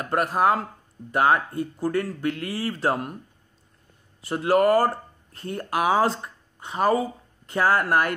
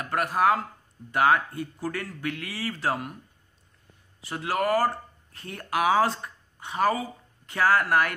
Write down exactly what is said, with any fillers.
Abraham that he couldn't believe them. So the Lord, he asked, how can I